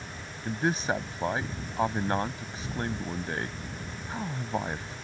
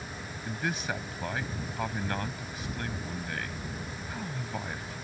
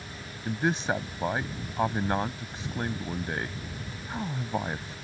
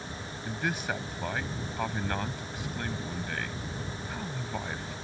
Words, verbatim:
In this sad plight, Avenant exclaimed one day, "How have I